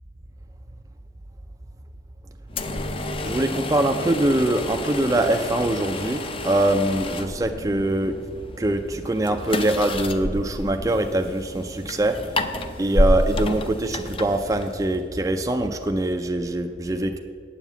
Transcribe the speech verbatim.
Je voulais qu'on parle un peu de, un peu de la F un aujourd'hui. Euh, je sais que, que tu connais un peu l'ère de, de Schumacher et tu as vu son succès. Et, euh, et de mon côté, je suis plutôt un fan qui est, qui est récent, donc je connais, j'ai, j'ai, j'ai vécu